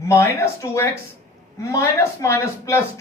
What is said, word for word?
minus two x minus minus plus